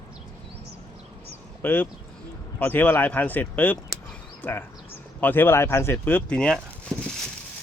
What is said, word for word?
ปึ๊บพอเทปละลายพันเสร็จปึ๊บอ่ะพอเทปละลายพันเสร็จปึ๊บทีเนี้ย